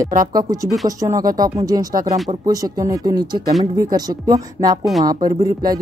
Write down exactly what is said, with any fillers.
अगर आपका कुछ भी क्वेश्चन होगा तो आप मुझे इंस्टाग्राम पर पूछ सकते हो, नहीं तो नीचे कमेंट भी कर सकते हो, मैं आपको वहाँ पर भी रिप्लाई